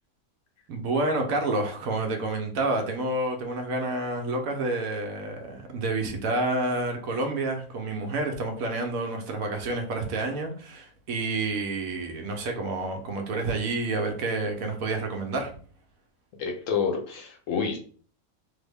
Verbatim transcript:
Bueno, Carlos, como te comentaba, tengo, tengo unas ganas locas de, de visitar Colombia con mi mujer. Estamos planeando nuestras vacaciones para este año y no sé, como, como tú eres de allí, a ver qué, qué nos podías recomendar. Héctor, uy,